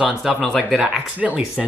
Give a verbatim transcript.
on stuff, and I was like, did I accidentally send